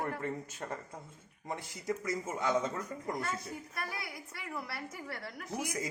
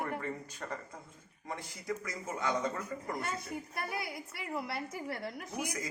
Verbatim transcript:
প্রেম ছাড়া তাহলে মানে শীতে প্রেম করব আলাদা করে প্রেম করব শীতকালে ইটস ভেরি রোমান্টিক ওয়েদার না